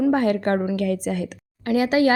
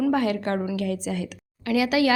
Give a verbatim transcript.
बाहेर काढून घ्यायचे आहेत. आणि आता या